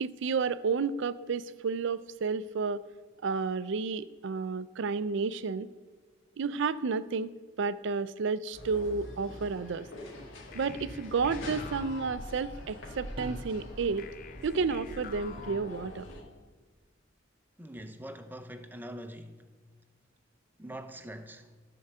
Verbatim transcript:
If your own cup is full of self uh, uh, recrimination, you have nothing but uh, sludge to offer others. But if you got the, some uh, self acceptance in it, you can offer them clear water. Yes, what a perfect analogy. Not sludge.